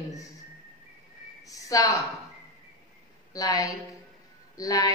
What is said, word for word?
Sa, like, like.